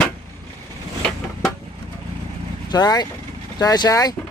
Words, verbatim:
Sai sai sai